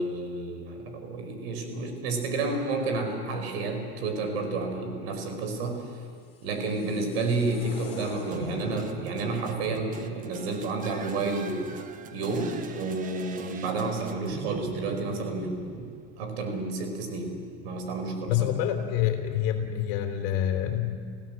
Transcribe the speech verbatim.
يش- مش- انستجرام ممكن على على الحياد، تويتر برضو على نفس القصة. لكن بالنسبة لي تيك توك ده مجنون. يعني أنا يعني أنا حرفيا نزلته عندي على الموبايل يوم، وبعدها ما استعملوش خالص. دلوقتي مثلا من أكتر من ست سنين ما بستعملوش بس خالص. خد بالك، آه، هي هي ال-